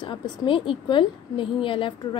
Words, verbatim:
आपस में इक्वल नहीं है, लेफ़्ट और